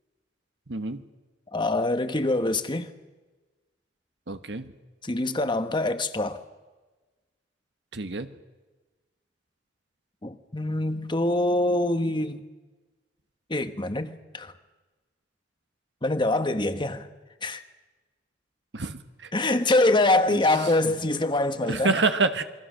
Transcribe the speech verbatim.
हम्म। Ricky Gervais की। Okay. Series का नाम था एक्स्ट्रा। ठीक है। हम्म, तो ये- एक मिनट। मैंने जवाब दे दिया क्या? चलिए कोई बात नहीं, आपको इस चीज के पॉइंट्स मिलते हैं।